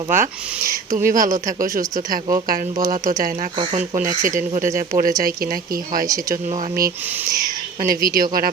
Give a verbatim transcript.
বাবা তুমি ভালো থাকো, সুস্থ থাকো, কারণ বলা তো যায় না কখন কোন অ্যাক্সিডেন্ট ঘটে যায়, পড়ে যায় কিনা কি হয়, সেজন্য আমি মানে ভিডিও করা